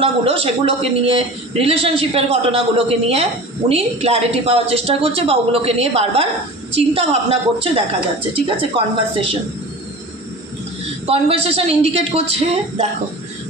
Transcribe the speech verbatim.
ঘটনাগুলো সেগুলোকে নিয়ে রিলেশনশিপের ঘটনাগুলোকে নিয়ে উনি ক্ল্যারিটি পাওয়ার চেষ্টা করছে বা ওগুলোকে নিয়ে বারবার চিন্তা ভাবনা করছে দেখা যাচ্ছে। ঠিক আছে, কনভারসেশন কনভারসেশন ইন্ডিকেট করছে, দেখো